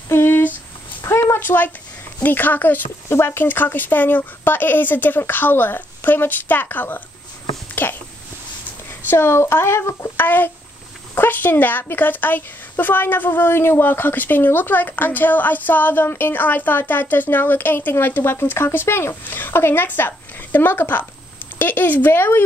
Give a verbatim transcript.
is pretty much like the Cocker, the Webkinz Cocker Spaniel, but it is a different color. Pretty much that color. Okay. So I have a I questioned that because I before I never really knew what a Cocker Spaniel looked like mm. until I saw them and I thought that does not look anything like the Webkinz Cocker Spaniel. Okay, next up, the Mocha Pup. It is very